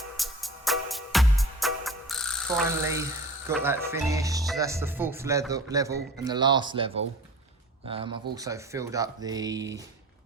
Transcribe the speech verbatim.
Finally got that finished. So that's the fourth level and the last level. Um, I've also filled up the